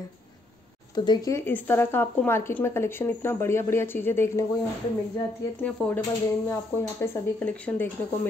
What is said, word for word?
तो देखिए इस तरह का आपको मार्केट में कलेक्शन इतना बढ़िया बढ़िया चीज़ें देखने को यहाँ पे मिल जाती है। इतने अफोर्डेबल रेंज में आपको यहाँ पे सभी कलेक्शन देखने को मिल